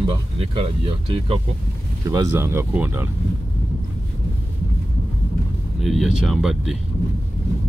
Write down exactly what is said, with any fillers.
ne kala gye yateekako tebazzangako ndala. Meri yakyambadde.